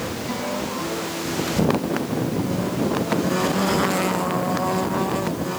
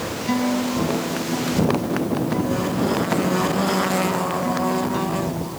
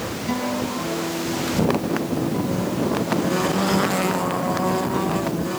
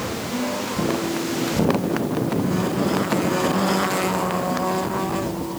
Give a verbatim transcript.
(no speech)